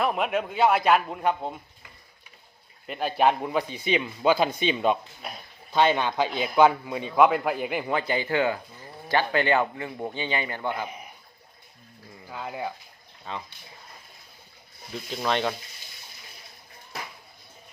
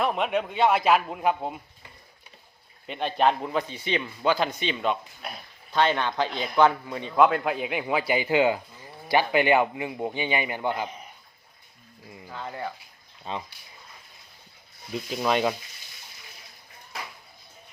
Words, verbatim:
เหมือนเดิมคือเจ้าอาจารย์บุญครับผมเป็นอาจารย์บุญวสีซิมบ่ท่านซิมดอกท้ายหน้าพระเอกก่อนมือนี้ขอเป็นพระเอกในหัวใจเธอจัดไปแล้วหนึ่งบวกใหญ่ๆแม่นบ่ครับตายแล้วเอาดึกจังหน่อยก่อน